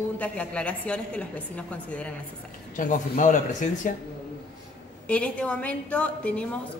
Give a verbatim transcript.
preguntas y aclaraciones que los vecinos consideren necesarias. ¿Ya han confirmado la presencia? En este momento tenemos